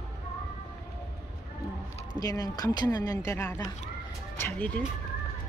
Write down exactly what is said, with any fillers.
얘는 감춰놓는 데를 알아. 자리를.